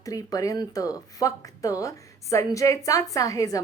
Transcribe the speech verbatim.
रात्रीपर्यंत फक्त संजयचाच आहे जमा